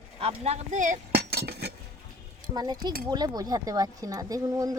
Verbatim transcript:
আপনাদের মানে ঠিক বলে বোঝাতে পারছি না। দেখুন বন্ধু,